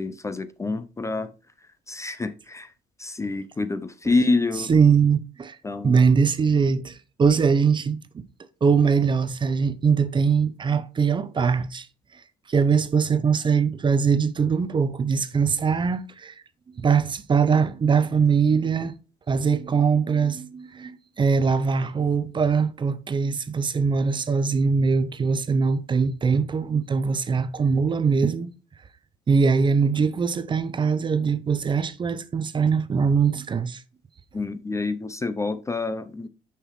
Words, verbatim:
fazer compra, se, se cuida do filho. Sim, Então, bem desse jeito. Ou se a gente, ou melhor, se a gente ainda tem a pior parte, que é ver se você consegue fazer de tudo um pouco, descansar, participar da, da família, fazer compras, é, lavar roupa, porque se você mora sozinho, meio que você não tem tempo, então você acumula mesmo. E aí é no dia que você tá em casa, é o dia que você acha que vai descansar e no final não descansa. sim, e aí você volta